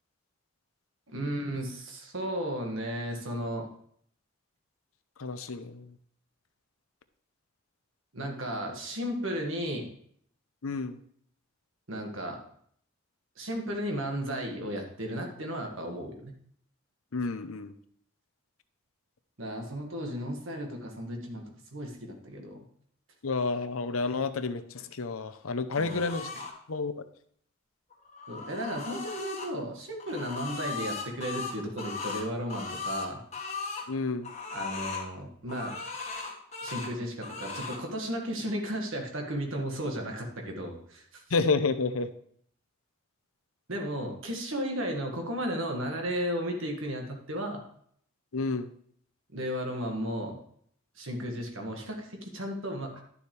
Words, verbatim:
うん、そうね、その、悲しいね。なんか、シンプルに、うん。なんか、シンプルに漫才をやってるなっていうのはやっぱ思うよね。うんうん。だからその当時、ノンスタイルとかサンドイッチマンとかすごい好きだったけど、うわー、俺あのあたりめっちゃ好きだわ。あの、あれぐらいの時間。もうそうえ、だからその点で言うと、シンプルな漫才でやってくれるっていうところで言うと、令和ロマンとか、うん。あのーまあ、真空ジェシカとか、ちょっと今年の決勝に関してはに組ともそうじゃなかったけど、でも、決勝以外のここまでの流れを見ていくにあたっては、うん。令和ロマンも真空ジェシカも比較的ちゃんと、ま、